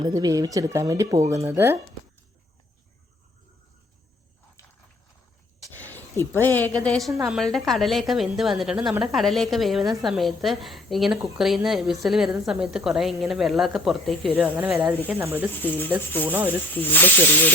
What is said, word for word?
ഇത് വേവിച്ചെടുക്കാൻ വേണ്ടി പോകുന്നത്. ഇപ്പോൾ ഏകദേശം നമ്മളുടെ കടലയൊക്കെ വെന്ത് വന്നിട്ടുണ്ട്. നമ്മുടെ കടലയൊക്കെ വേവുന്ന സമയത്ത് ഇങ്ങനെ കുക്കറിൽ നിന്ന് വിസിൽ വരുന്ന സമയത്ത് കുറേ ഇങ്ങനെ വെള്ളമൊക്കെ പുറത്തേക്ക് വരും. അങ്ങനെ വരാതിരിക്കാൻ നമ്മളൊരു സ്റ്റീലിൻ്റെ സ്പൂണോ ഒരു സ്റ്റീലിൻ്റെ ചെറിയൊരു